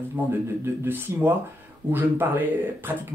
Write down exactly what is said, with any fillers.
de, de, de six mois où je ne parlais pratiquement